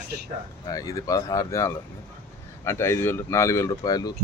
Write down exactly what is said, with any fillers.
ఇది పదహారు దినాలు అంటే ఐదు వేలు నాలుగు వేల రూపాయలు